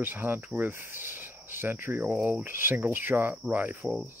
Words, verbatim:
Hunt with century-old single-shot rifles.